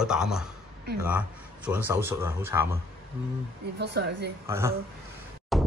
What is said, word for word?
個膽啊，係嘛、嗯？做緊手術啊，好慘啊！嗯，驗幅相先。係啊。